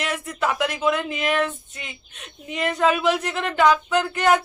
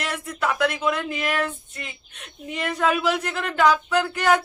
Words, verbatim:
এসছি, তাড়াতাড়ি করে নিয়ে এসছি। নিয়ে এসে আমি বলছি এখানে ডাক্তার কে আছে?